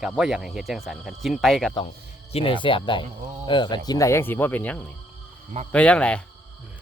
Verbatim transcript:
ก็บ่อยากให้เฮ็ดจังซั่นคันกินไปก็ต้องกินให้แซ่บได้เออคันกินได้จังสิบ่เป็นหยังนี่เป็นจังได